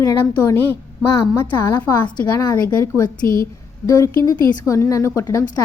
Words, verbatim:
వినడంతోనే మా అమ్మ చాలా ఫాస్ట్గా నా దగ్గరికి వచ్చి దొరికింది తీసుకొని నన్ను కొట్టడం స్టార్ట్